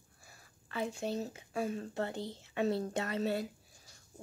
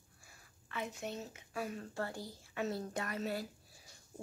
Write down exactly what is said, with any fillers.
I think um Buddy, I mean Diamond,